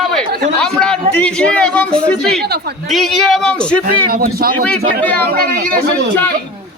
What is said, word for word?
আমরা ডিজি এবং CP DG এবং সিপি ইমিডিয়েটলি আমরা রেজিগনেশন চাই।